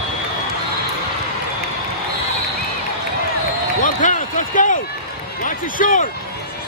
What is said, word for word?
One pass, let's go! Watch it short!